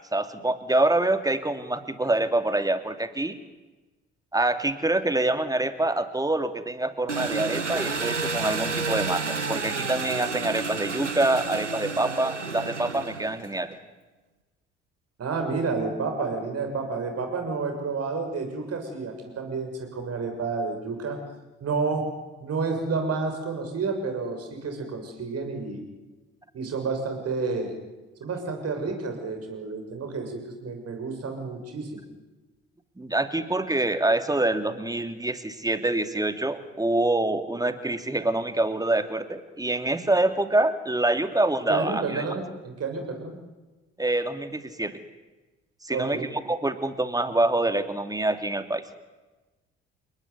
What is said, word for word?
O sea, supo- yo ahora veo que hay como más tipos de arepa por allá, porque aquí, aquí creo que le llaman arepa a todo lo que tenga forma de arepa y esté hecho con algún tipo de masa. Porque aquí también hacen arepas de yuca, arepas de papa. Las de papa me quedan geniales. Ah, mira, de papa, de harina de papa. De papa no he probado, de yuca sí, aquí también se come arepa de yuca. No, no es la más conocida, pero sí que se consiguen y, y son bastante, son bastante ricas, de hecho. Tengo que decir que me, me gustan muchísimo. Aquí porque a eso del dos mil diecisiete dieciocho hubo una crisis económica burda de fuerte y en esa época la yuca ¿Qué abundaba, año, a mí me perdóname? parece. ¿En qué año, perdón? Eh, dos mil diecisiete. Si no Ok. me equivoco, fue el punto más bajo de la economía aquí en el país.